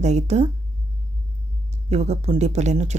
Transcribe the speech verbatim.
ಇದಾಗಿತ್ತು. ಇವಾಗ ಪುಂಡಿ ಪಲ್ಯನೂ